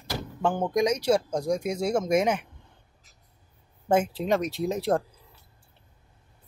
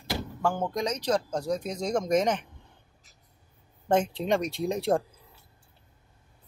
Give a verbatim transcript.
bằng một cái lẫy trượt ở dưới phía dưới gầm ghế này. Đây chính là vị trí lẫy trượt.